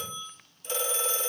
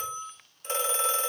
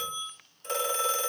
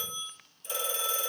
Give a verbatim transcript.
(no speech)